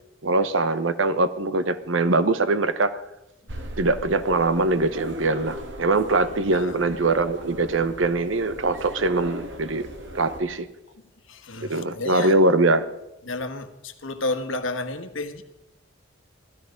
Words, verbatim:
Lolosan. Mereka walaupun punya pemain bagus, tapi mereka tidak punya pengalaman Liga Champions. Nah, emang pelatih yang pernah juara Liga Champions ini cocok sih memang jadi pelatih sih. Gitu kan. Pengaruhnya luar biasa. Dalam sepuluh tahun belakangan ini P S G